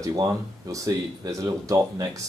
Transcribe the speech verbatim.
thirty-one, you'll see there's a little dot next